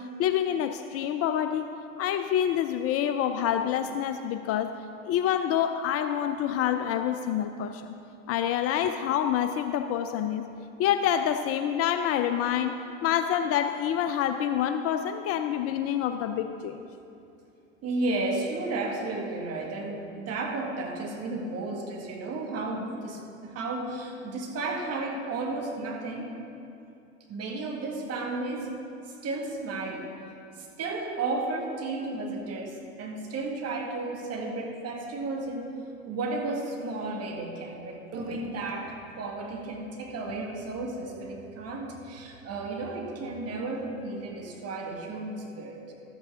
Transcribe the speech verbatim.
living in extreme poverty. I feel this wave of helplessness because even though I want to help every single person, I realize how massive the person is. Yet at the same time, I remind myself that even helping one person can be beginning of the big change. Yes, you're absolutely right. And that what touches me the most is, you know, how this how despite having almost nothing, many of these families still smile, still offer tea to visitors, and still try to celebrate festivals in whatever small way they can, like proving that poverty can take away resources, but it can't, uh, you know, it can never completely destroy the human spirit.